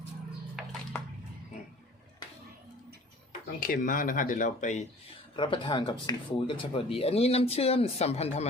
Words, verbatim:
ต้องเค็มมากนะคะเดี๋ยวเราไปรับประทานกับซีฟู้ดกันเฉพาะดีอันนี้น้ำเชื่อมสัมพันธไม